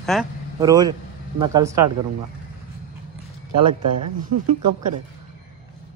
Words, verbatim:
है रोज। मैं कल स्टार्ट करूँगा, क्या लगता है कब करें?